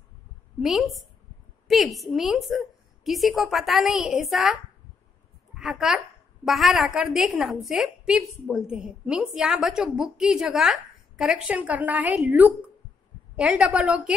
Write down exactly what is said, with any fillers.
Means peeps means किसी को पता नहीं ऐसा आकर बाहर आकर देखना, उसे पीप्स बोलते हैं। मीन्स यहाँ बच्चों बुक की जगह करेक्शन करना है लुक, एल डबल ओ के